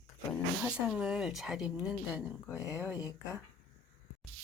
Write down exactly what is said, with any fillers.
그거는 화상을 잘 입는다는 거예요, 얘가.